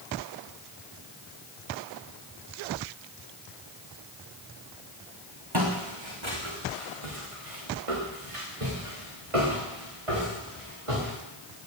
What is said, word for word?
(no speech)